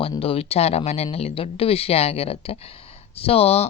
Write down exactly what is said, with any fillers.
ಒಂದು ವಿಚಾರ ಮನೆಯಲ್ಲಿ ದೊಡ್ಡ ವಿಷಯ ಆಗಿರುತ್ತೆ. ಸೊ